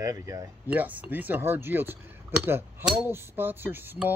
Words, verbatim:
Heavy guy. Yes, these are hard geodes, but the hollow spots are small.